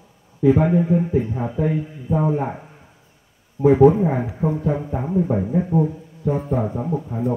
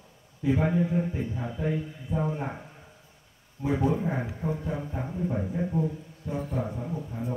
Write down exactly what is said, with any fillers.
Ủy ban nhân dân tỉnh Hà Tây giao lại mười bốn nghìn không trăm tám mươi bảy mét vuông cho Tòa Giám mục Hà Nội.